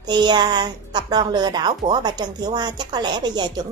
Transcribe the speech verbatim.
Thì à, tập đoàn lừa đảo của bà Trần Thị Hoa chắc có lẽ bây giờ chuẩn